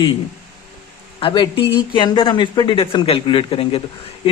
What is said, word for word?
अब eighty E के अंदर हम इस पे डिडक्शन कैलकुलेट करेंगे। तो